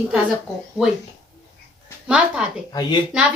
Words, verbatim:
Kaza ko wai. Maal taate? Hayyee.